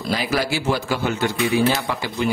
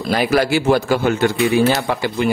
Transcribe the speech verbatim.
Naik lagi buat ke holder kirinya pakai punya